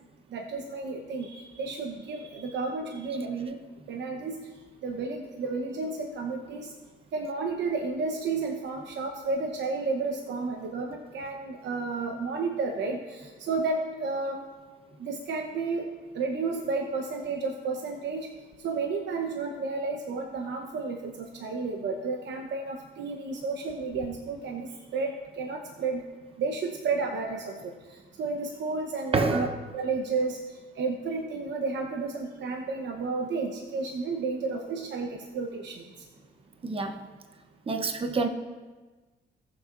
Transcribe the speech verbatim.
That is my thing. They should give, the government should give many penalties. The village, the villages and committees can monitor the industries and farm shops where the child labor is common. The government can uh, monitor, right, so that uh, this can be reduced by percentage of percentage. So many parents don't realize what the harmful effects of child labor. The campaign of T V, social media, and school can be spread, cannot spread. They should spread awareness of it. So in the schools and uh, colleges, everything, you know, they have to do some campaign about the education and danger of this child exploitations. Yeah. Next, we can